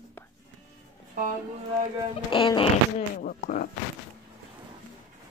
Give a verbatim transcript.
And I didn't record.